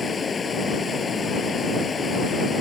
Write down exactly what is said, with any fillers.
(no speech)